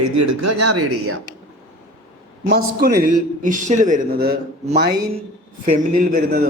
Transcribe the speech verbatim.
എഴുതിയെടുക്കുക. ഞാൻ റീഡ് ചെയ്യാം. മസ്കുലിനിൽ ഇഷ്യൽ വരുന്നത്, മൈൻ ഫെമിനിൽ വരുന്നത്